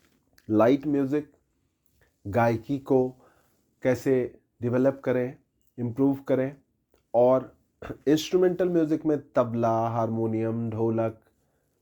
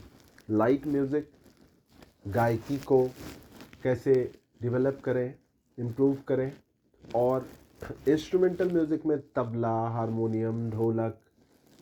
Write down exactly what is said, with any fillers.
light music, गायकी को कैसे डेवलप करें, इम्प्रूव करें, और इंस्ट्रूमेंटल म्यूज़िक में तबला, हारमोनियम, ढोलक,